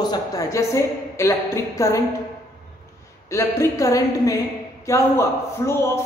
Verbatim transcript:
हो सकता है, जैसे इलेक्ट्रिक करंट। इलेक्ट्रिक करंट में क्या हुआ, फ्लो ऑफ